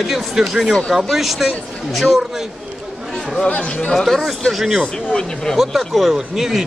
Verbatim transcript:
Один стерженек обычный, черный, а второй стерженек вот такой вот, не видно.